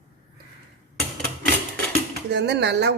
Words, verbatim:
இது வந்து நல்லா